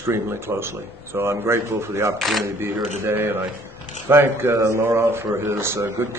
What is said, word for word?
extremely closely. So I'm grateful for the opportunity to be here today, and I thank uh, Laurent for his uh, good